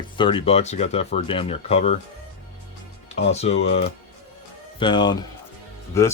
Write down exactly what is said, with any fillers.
thirty bucks. I got that for a damn near cover. Also uh, found this